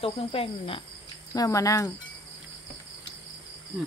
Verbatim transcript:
โต๊ะเครื่องแป้งน่ะแล้วมานั่งอืม